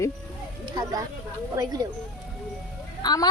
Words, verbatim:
আমার